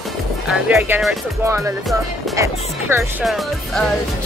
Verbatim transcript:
and we are getting ready to go on a little excursion, a